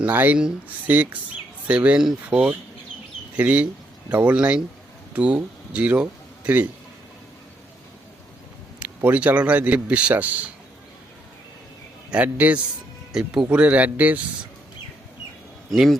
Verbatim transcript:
Nine six seven four three double nine two zero three. পরিচালনায় দিলীপ বিশ্বাস। Address, এই পুকুরের অ্যাড্রেস নিম